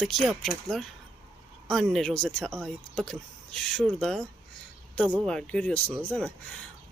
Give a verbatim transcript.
alttaki yapraklar anne rozete ait. Bakın şurada dalı var, görüyorsunuz değil mi?